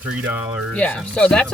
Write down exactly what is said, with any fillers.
three dollars. Yeah, so that's